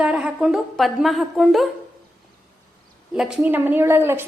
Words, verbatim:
ದಾರ ಹಾಕೊಂಡು ಪದ್ಮ ಹಾಕೊಂಡು ಲಕ್ಷ್ಮಿ ನಮ್ಮ ಮನೆಯೊಳಗೆ ಲಕ್ಷ್ಮಿ